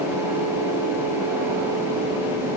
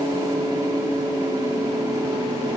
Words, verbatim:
(no speech)